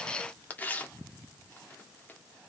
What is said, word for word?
(no speech)